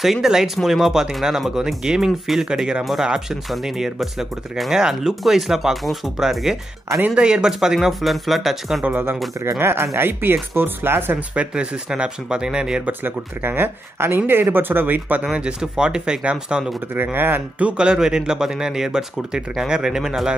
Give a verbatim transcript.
So இந்த lights மூலிமா பார்த்தீங்கன்னா நமக்கு வந்து கேமிங் ஃபீல் கிடைக்கிற மாதிரி ஆப்ஷன்ஸ் வந்து இந்த இயர்பட்ஸில் கொடுத்துருக்காங்க. அண்ட் லுக் வைஸ்லாம் பார்க்கவும் சூப்பராக இருக்குது. அண்ட் இந்த இயர்பட்ஸ் பார்த்தீங்கன்னா ஃபுல் அண்ட் ஃபுல்லாக டச் கண்ட்ரோலில் தான் கொடுத்துருக்காங்க. And IP export slash and sweat resistant option பார்த்தீங்கன்னா இந்த இயர்பட்ஸில் கொடுத்துருக்காங்க. அண்ட் இந்த இயர்பட்ஸோட வெயிட் பார்த்தீங்கன்னா ஜஸ்ட் ஃபார்ட்டி ஃபைவ் கிராம்ஸ் தான் வந்து கொடுத்துருக்காங்க. அண்ட் டூ கலர் வேரியண்ட்டில் பார்த்தீங்கன்னா இந்த இயர்பட்ஸ் கொடுத்துட்டு இருக்காங்க. ரெண்டுமே நல்லா